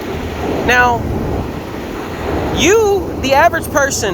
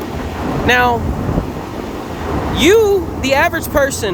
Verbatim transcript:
Now, you, the average person,